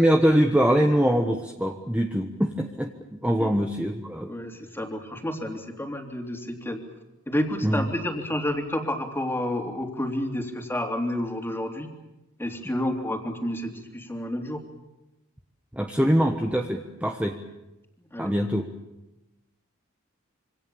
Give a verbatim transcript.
J'ai entendu parler, nous, on rembourse pas du tout. Au revoir, monsieur. Voilà. Ouais, c'est ça. Bon, franchement, ça a laissé pas mal de, de séquelles. Eh ben, écoute, c'était un Mm. plaisir d'échanger avec toi par rapport au, au Covid et ce que ça a ramené au jour d'aujourd'hui. Et si tu veux, on pourra continuer cette discussion un autre jour. Absolument, tout à fait. Parfait. À Allez. bientôt.